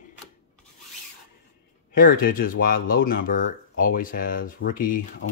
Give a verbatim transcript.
Heritage is why low number always has rookie